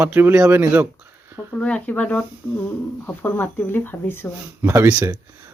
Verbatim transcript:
মাতৃ বুলি ভাবে নিজক সকলোৰে আশীৰ্বাদত সফল মাতৃ বুলি ভাবিছো ভাবিছে